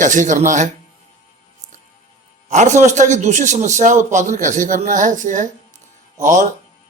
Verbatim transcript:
कैसे करना है। अर्थव्यवस्था की दूसरी समस्या उत्पादन कैसे करना है से है, और